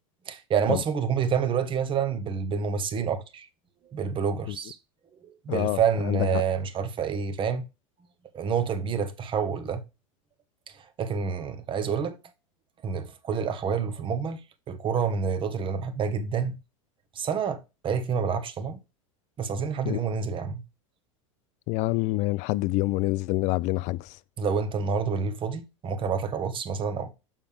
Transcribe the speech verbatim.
يعني مصر ممكن تكون بتهتم دلوقتي مثلا بال- بالممثلين اكتر، بز- بالبلوجرز، اه بالفن، عندك حق. آه، مش عارفه ايه، فاهم؟ نقطه كبيره في التحول ده. لكن عايز اقول لك ان في كل الاحوال وفي المجمل الكوره من الرياضات اللي انا بحبها جدا. بس انا بقالي كتير ما بلعبش طبعا. بس عايزين نحدد يوم وننزل يا عم. يا عم نحدد يوم وننزل نلعب لنا حجز. لو انت النهارده بالليل فاضي ممكن ابعت لك على الواتس مثلا، او